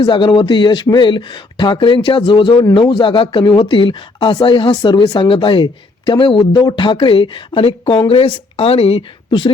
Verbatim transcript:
जागांवरती यश मिळेल। ठाकरेंच्या जवळजवळ नऊ जागा कमी होतील असाही हा सर्वे सांगत आहे। त्यामुळे उद्धव ठाकरे आणि काँग्रेस आणि दुसरी